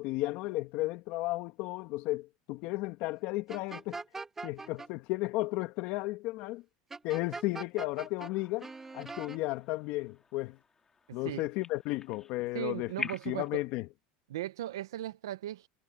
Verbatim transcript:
cotidiano del estrés del trabajo y todo, entonces tú quieres sentarte a distraerte y entonces tienes otro estrés adicional, que es el cine, que ahora te obliga a estudiar también. Pues no sí. sé si me explico, pero sí, definitivamente. No, de hecho, esa es la estrategia